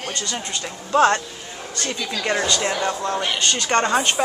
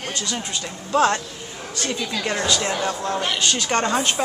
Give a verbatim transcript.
which is interesting. But see if you can get her to stand up, Lolly. She's got a hunchback.